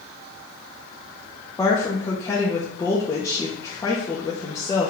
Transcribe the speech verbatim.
Far from coquetting with Goldwig, she had trifled with himself